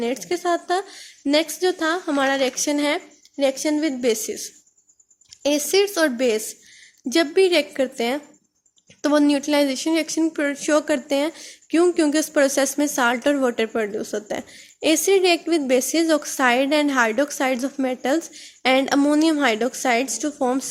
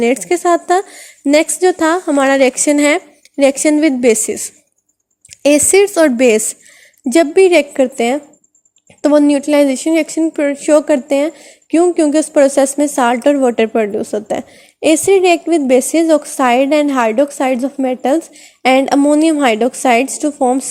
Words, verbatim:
Nets के साथ था। नेक्स्ट जो था हमारा रिएक्शन है रिएक्शन विद बेसिस। एसिड्स और बेस जब भी रिएक्ट करते हैं तो वो न्यूट्रलाइजेशन रिएक्शन शो करते हैं। क्यों? क्योंकि उस प्रोसेस में साल्ट और वाटर प्रोड्यूस होता है। Acid react with basis oxide and hydroxides of metals and ammonium hydroxides to form